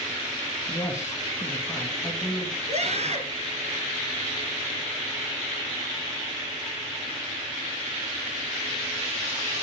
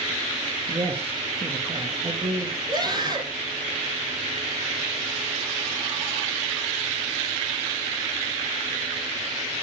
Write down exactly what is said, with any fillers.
Yes, to the car. Agree.